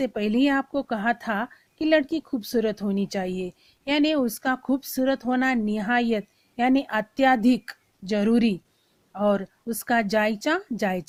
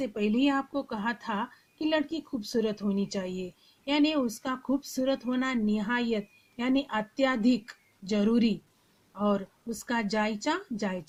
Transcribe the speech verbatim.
से पहले ही आपको कहा था कि लड़की खूबसूरत होनी चाहिए, यानी उसका खूबसूरत होना निहायत यानी अत्याधिक जरूरी, और उसका जायचा जायचा